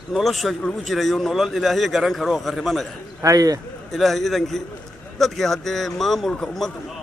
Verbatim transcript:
nolosha lagu jirayo nolol ilaahay garan karo qaribanaya haye ilaahay idankii dadkii hadee maamulka ummadda